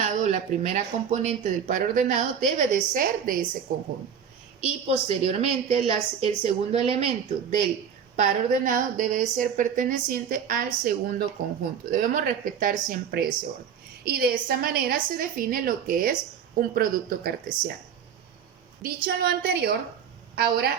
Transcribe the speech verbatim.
la primera componente del par ordenado debe de ser de ese conjunto. Y posteriormente las, el segundo elemento del par ordenado debe de ser perteneciente al segundo conjunto. Debemos respetar siempre ese orden. Y de esta manera se define lo que es un producto cartesiano. Dicho lo anterior, ahora